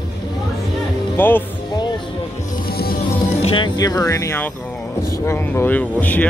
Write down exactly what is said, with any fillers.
Both balls can't give her any alcohol. It's unbelievable. She